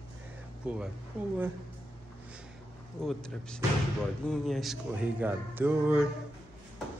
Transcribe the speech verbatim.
Pula, pula. Outra piscina de bolinha, escorregador.